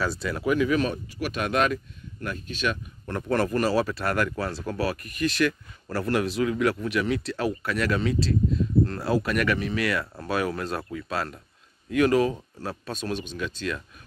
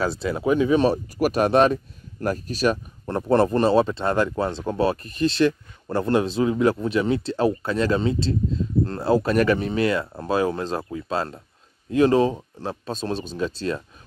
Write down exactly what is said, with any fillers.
kazi tena. Kwa hiyo ni vyema chukua tahadhari na hakikisha unapokuwa unavuna wape tahadhari kwanza kwamba hakikishe unavuna vizuri bila kuvunja miti au kanyaga miti au kanyaga mimea ambayo umeweza kuipanda. Hiyo ndo napaswa uweze kuzingatia.